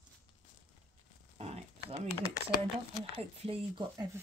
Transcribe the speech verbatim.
Right, so I'm using it turned up and hopefully you've got everything